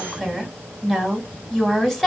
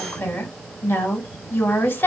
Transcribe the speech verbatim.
Clara, no, you are receptive.